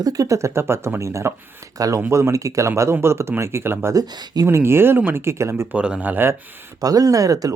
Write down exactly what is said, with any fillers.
அது கிட்டத்தட்ட பத்து மணி நேரம். காலைல ஒம்பது மணிக்கு கிளம்பாது, ஒம்பது பத்து மணிக்கு கிளம்பாது, ஈவினிங் ஏழு மணிக்கு கிளம்பி போகிறதுனால பகல் நேரத்தில்